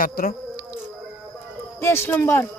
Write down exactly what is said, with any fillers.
ছাত্র তেইশ নম্বর।